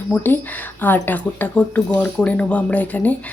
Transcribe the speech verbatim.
মোটামুটি আর ঠাকুরটাকেও একটু গড় করে নেবো আমরা এখানে।